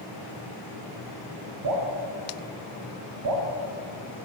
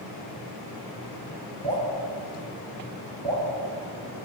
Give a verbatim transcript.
(no speech)